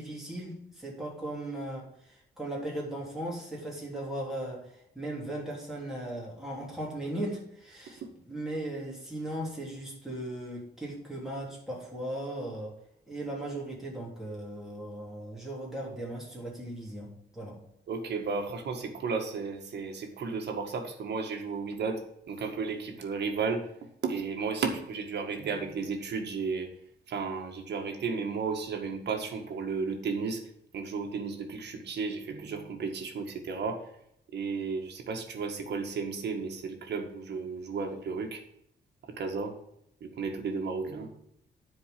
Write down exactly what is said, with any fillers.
difficile, c'est pas comme, euh, comme la période d'enfance, c'est facile d'avoir euh, même vingt personnes euh, en, en trente minutes. Mais euh, sinon, c'est juste euh, quelques matchs parfois, euh, et la majorité, donc euh, je regarde des matchs sur la télévision. Voilà. Ok, bah franchement c'est cool là, c'est c'est- c'est cool de savoir ça parce que moi j'ai joué au Wydad, donc un peu l'équipe euh, rivale, et moi aussi du coup j'ai dû arrêter avec les études, j'ai enfin j'ai dû arrêter, mais moi aussi j'avais une passion pour le, le tennis, donc je joue au tennis depuis que je suis petit, j'ai fait plusieurs compétitions, et cetera. Et je sais pas si tu vois c'est quoi le C M C, mais c'est le club où je jouais avec le R U C à Casa, vu qu'on est tous les deux marocains.